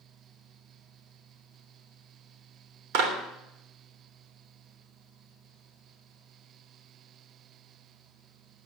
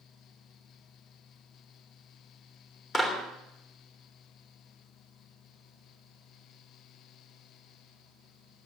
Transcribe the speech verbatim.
(no speech)